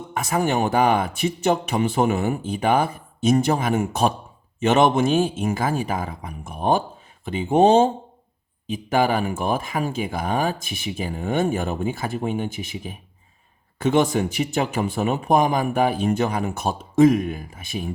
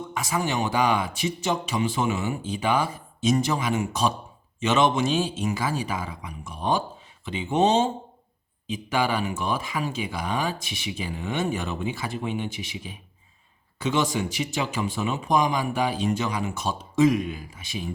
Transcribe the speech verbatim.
아상영어다. 지적 겸손은 이다. 인정하는 것. 여러분이 인간이다 라고 하는 것. 그리고 있다라는 것. 한계가 지식에는 여러분이 가지고 있는 지식에. 그것은 지적 겸손은 포함한다. 인정하는 것을. 다시